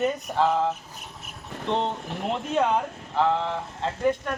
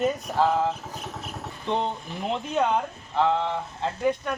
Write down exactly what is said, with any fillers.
তো নদিয়ার অ্যাড্রেসটা